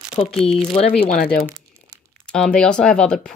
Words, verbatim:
cookies, whatever you want to do. Um, they also have other